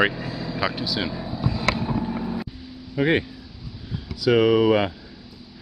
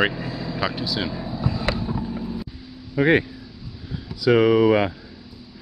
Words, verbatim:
Alright, talk to you soon. Okay, so uh,